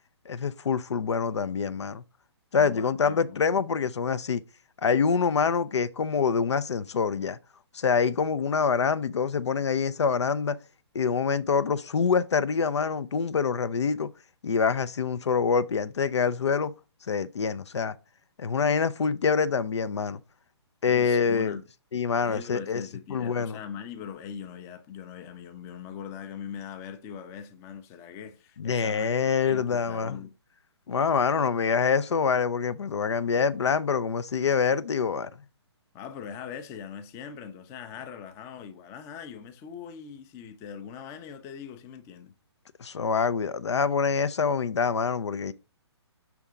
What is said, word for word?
Ese es full, full bueno también, mano. O sea, estoy contando extremos porque son así. Hay uno, mano, que es como de un ascensor ya. O sea, hay como una baranda y todos se ponen ahí en esa baranda y de un momento a otro sube hasta arriba, mano, tum, pero rapidito y baja así de un solo golpe y antes de caer al suelo se detiene. O sea, es una vaina full quiebre también, mano. Uy, sí, Eh, mano. y, mano, Ey, ese, pero ese, ese ese es full o bueno. sea, man, y pero, ey, yo no, ya, yo no, a mí, yo, yo no me acordaba que a mí me da vértigo a veces, mano. ¿Será que esa vaina es muy Mierda, mano. mortal? Bueno, mano, no me digas eso, vale, porque pues te va a cambiar de plan, pero como sigue vértigo, vale. Ah, pero es a veces, ya no es siempre. Entonces, ajá, relajado. Igual, ajá, yo me subo y si te da alguna vaina, yo te digo, ¿sí me entiendes? Eso va, cuidado. Te vas a poner esa vomitada, mano, porque